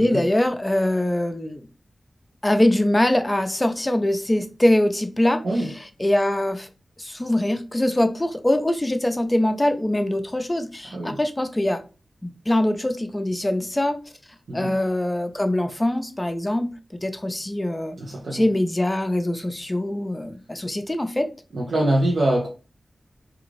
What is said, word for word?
Et d'ailleurs, hem, avait du mal à sortir de ces stéréotypes-là Oui. et à f s'ouvrir, que ce soit pour au au sujet de sa santé mentale ou même d'autres choses. Ah oui. Après, je pense qu'il y a plein d'autres choses qui conditionnent ça, Mmh mh. heu, comme l'enfance, par exemple, peut-être aussi, heu, Ah tu sais, certainement. médias, réseaux sociaux, heu, la société, en fait. Donc là, on arrive à